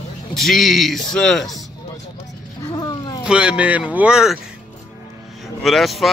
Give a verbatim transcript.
Jesus. Oh my Putting God. in work. But that's fine.